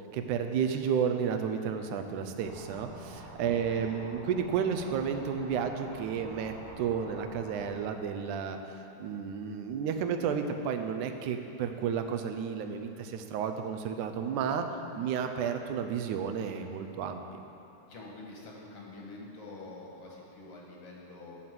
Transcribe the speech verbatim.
che per dieci giorni la tua vita non sarà più la stessa, no? Ehm, quindi quello è sicuramente un viaggio che metto nella casella del... mm, mi ha cambiato la vita, poi non è che per quella cosa lì la mia vita si è stravolta quando sono ritornato, ma mi ha aperto una visione molto ampia. Diciamo quindi è stato un cambiamento quasi più a livello